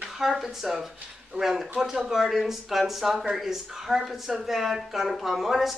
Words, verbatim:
carpets of around the Cotel Gardens. Gonsakkar is carpets of that. Ganapam Monastery